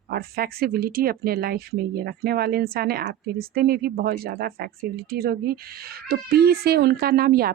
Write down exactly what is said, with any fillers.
और फ्लेक्सिबिलिटी अपने लाइफ में ये रखने वाले इंसान है। आपके रिश्ते में भी बहुत ज़्यादा फ्लेक्सिबिलिटी होगी। तो पी से उनका नाम या